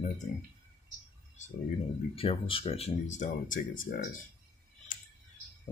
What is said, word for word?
nothing. So, you know, be careful scratching these dollar tickets, guys.